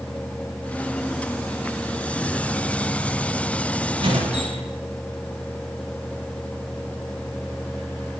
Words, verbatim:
(no speech)